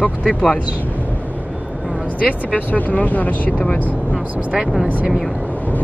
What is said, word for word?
только ты платишь. Вот. Здесь тебе все это нужно рассчитывать, ну, самостоятельно на семью.